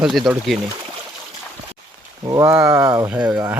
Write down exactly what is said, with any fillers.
પછી તડકીની વાવ હે